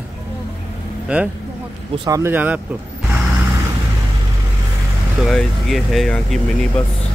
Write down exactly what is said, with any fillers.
है वो सामने जाना है आपको। तो गाइस ये है यहाँ की मिनी बस।